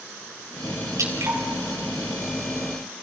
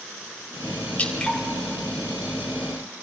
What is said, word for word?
(no speech)